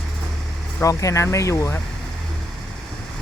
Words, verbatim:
รองแค่นั้นไม่อยู่ครับ